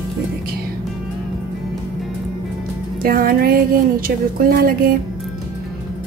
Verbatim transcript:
ये देखिए, ध्यान रहे कि नीचे बिल्कुल ना लगे।